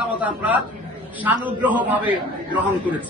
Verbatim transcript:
আমরা সানুগ্রহভাবে গ্রহণ করেছি।